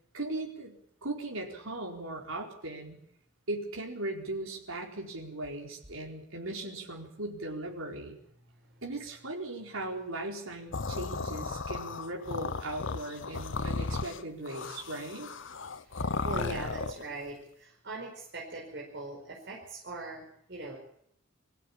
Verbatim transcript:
Cooking, cooking at home more often, it can reduce packaging waste and emissions from food delivery. And it's funny how lifestyle changes can ripple outward in unexpected ways, right? Yeah, that's right. Unexpected ripple effects are, you know,